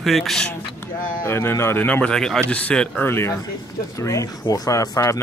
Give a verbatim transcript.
picks, and then uh, the numbers I, I just said earlier, three, four, five, five.